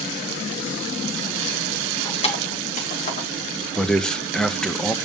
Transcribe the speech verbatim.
But if, after all